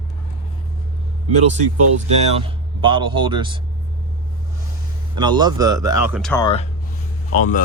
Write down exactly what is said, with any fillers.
Middle seat folds down, bottle holders. And I love the, the Alcantara on the